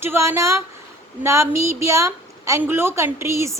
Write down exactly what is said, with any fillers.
Botswana, Namibia, Anglo countries.